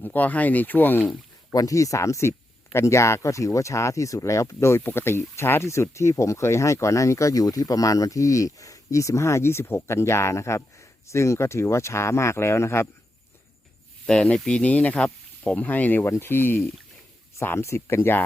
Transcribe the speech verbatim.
ผมก็ให้ในช่วงวันที่สามสิบกันยาก็ถือว่าช้าที่สุดแล้วโดยปกติช้าที่สุดที่ผมเคยให้ก่อนหน้านี้ก็อยู่ที่ประมาณวันที่ยี่สิบห้า ยี่สิบหกกันยานะครับซึ่งก็ถือว่าช้ามากแล้วนะครับแต่ในปีนี้นะครับผมให้ในวันที่สามสิบกันยา